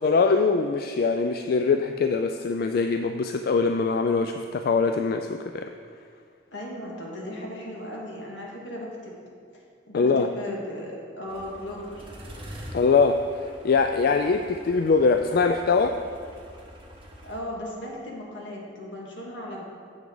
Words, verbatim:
رأيه مش يعني مش للربح كده بس لمزاجي، بتبسط أوي لما بعمله وأشوف تفاعلات الناس وكده يعني. ايوه، طب ده دي حاجة حلوة قوي. انا على فكرة بكتب بكتب الله. ب- اه بلوجر. الله. يع- يعني إيه بتكتبي بلوجر؟ يعني بتصنعي محتوى؟ اه بس بكتب مقالات وبنشرها على